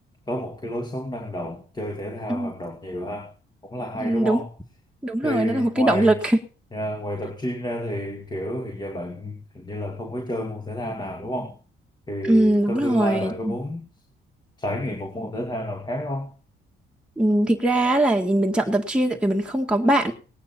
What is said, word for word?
có một cái lối sống năng động, chơi thể thao, Ừm. hoạt động nhiều ha, cũng là hay, Ừm, đúng đúng, không? đúng Thì rồi, nó là một cái động lực. ngoài yeah, ngoài tập gym ra thì, kiểu, hiện giờ bạn hình như là không có chơi môn thể thao nào, đúng không? Thì Ừm, đúng trong tương lai rồi. bạn có muốn trải nghiệm một môn thể thao nào khác không? Ừm, thực ra á là mình chọn tập gym tại vì mình không có bạn.